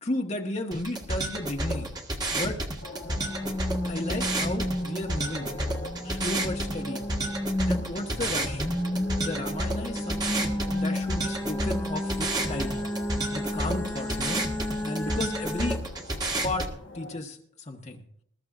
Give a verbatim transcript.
True that we have only touched the beginning, but I like how we are moving, slow but steady. And what's the rush? The Ramayana is something that should be spoken of with time, with calm thought, you know? And because every part teaches something.